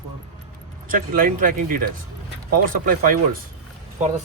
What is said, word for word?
Check line tracking details. Power supply five volts. For the